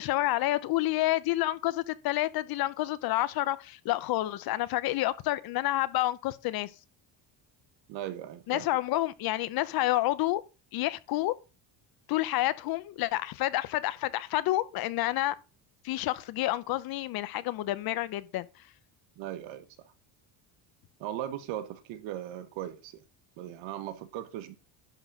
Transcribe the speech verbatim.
تشاور عليا تقول يا دي اللي انقذت التلاتة، دي اللي انقذت العشرة. لا خالص، انا فارق لي اكتر ان انا هبقى انقذت ناس. ايوه ايوه ناس فاهم. عمرهم يعني ناس هيقعدوا يحكوا طول حياتهم لاحفاد احفاد احفاد احفادهم ان انا في شخص جه انقذني من حاجة مدمرة جدا. ايوه ايوه صح. والله بصي، هو تفكير آه، كويس يعني. يعني انا ما فكرتش